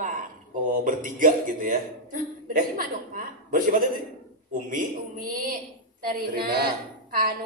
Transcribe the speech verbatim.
Oh, bertiga gitu ya? Nah, berlima eh, dong, Pak. Bersiapa tadi? Umi, Umi, Terina, Terina. Kanu.